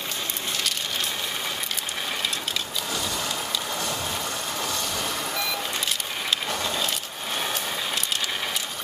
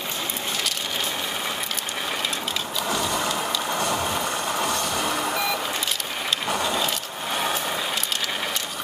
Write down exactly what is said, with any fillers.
(no speech)